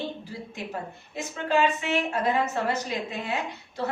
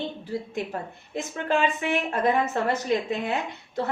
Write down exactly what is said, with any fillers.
द्वितीय पद। इस प्रकार से अगर हम समझ लेते हैं तो